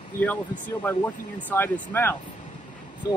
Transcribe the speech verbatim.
the elephant seal by looking inside its mouth.